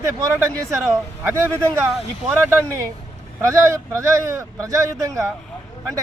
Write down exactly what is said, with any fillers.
పోరాటం చేశారో అదేవిధంగా ఈ పోరాటాన్ని ప్రజా ప్రజా ప్రజాయుద్ధంగా అంటే